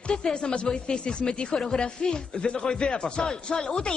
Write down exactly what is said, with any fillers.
Τι θες να μας βοηθήσεις με τη χορογραφία? Δεν έχω ιδέα από αυτά. Σολ, Σολ, ούτε